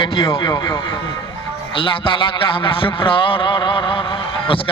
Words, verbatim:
बेटियों, अल्लाह ताला का हम शुक्र और उसका